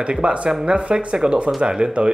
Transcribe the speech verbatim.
thì các bạn xem Netflix sẽ có độ phân giải lên tới